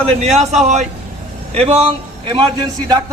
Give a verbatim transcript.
নিয়ে আসা হয় এবং এমার্জেন্সি ডাক্তার